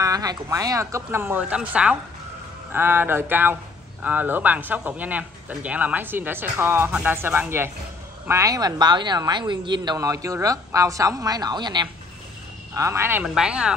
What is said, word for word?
hai cục máy cúp năm mươi tám sáu à, đời cao, à, lửa bằng sáu cục nha anh em. Tình trạng là máy zin đã xe kho Honda xe băng về. Máy mình bao với là máy nguyên zin, đầu nồi chưa rớt, bao sóng, máy nổ nha anh em. Đó, máy này mình bán